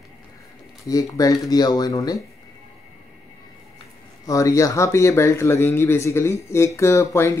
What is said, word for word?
ये एक बेल्ट दिया हुआ इन्होंने, और यहाँ पे ये बेल्ट लगेंगी बेसिकली। एक पॉइंट